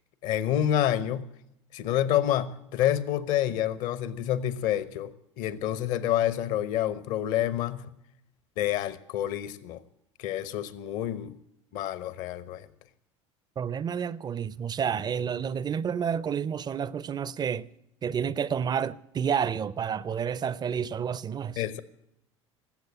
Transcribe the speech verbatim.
En un año, si no te tomas tres botellas, no te vas a sentir satisfecho y entonces se te va a desarrollar un problema de alcoholismo, que eso es muy malo realmente. Problema de alcoholismo. O sea, eh, lo- los que tienen problema de alcoholismo son las personas que, que tienen que tomar diario para poder estar feliz o algo así, ¿no es? Es